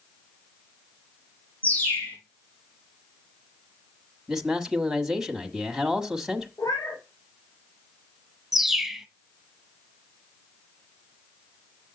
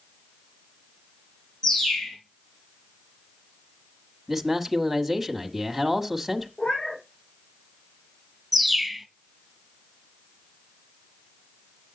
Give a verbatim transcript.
This masculinization idea had also centered